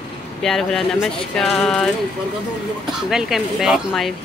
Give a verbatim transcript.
प्यार भरा नमस्कार, वेलकम बैक माय